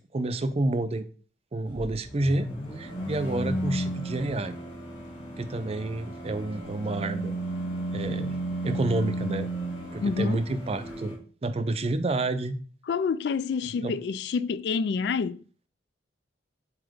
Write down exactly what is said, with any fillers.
Começou com o modem, com o modem cinco G e agora com o chip de A I, que também é, um, é uma arma é, econômica, né? Porque uhum. tem muito impacto na produtividade. Como que é esse chip, então, chip N I?